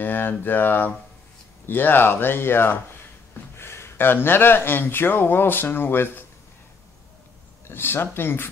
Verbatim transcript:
And uh, yeah, they uh, uh, Netta and Joe Wilson with something